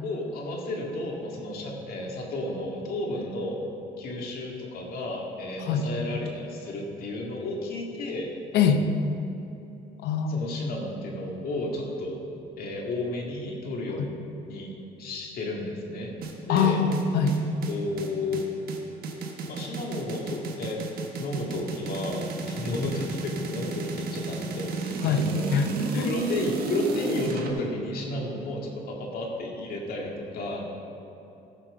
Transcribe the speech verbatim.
を合わせると、ま、その、しゃええ、砂糖の糖分の吸収とかが、ええ、はい。抑えられたりするっていうのを聞いてええ。そのああ。シナモンっていうのをちょっと、ええ、多めに摂るよはい。うにしてるんですね。で、ああ、はい。とま、シナモンを摂って飲む時は、飲む時って飲む時って言っちゃったんすけど、はい。あの、プロテインプロテインを飲む時にシナモンをちょっとパパパって入れたりとか